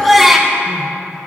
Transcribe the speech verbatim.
(no speech)